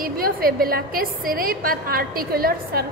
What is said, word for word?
टिबियोफिबुला के सिरे पर आर्टिकुलर सर्कल